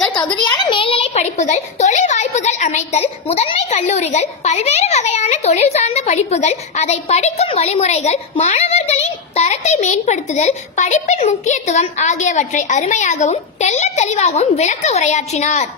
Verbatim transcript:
தகுதியான மேல்நிலை படிப்புகள், தொழில் வாய்ப்புகள் அமைத்தல், முதன்மை கல்லூரிகள், பல்வேறு வகையான தொழில் சார்ந்த படிப்புகள், அதை படிக்கும் வழிமுறைகள், மாணவர்களின் தரத்தை மேம்படுத்துதல், படிப்பின் முக்கியத்துவம் ஆகியவற்றை அருமையாகவும் தெள்ள தெளிவாகவும் விளக்க உரையாற்றினார்.